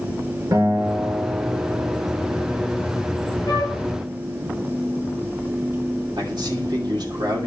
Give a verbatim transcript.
I can see figures crowding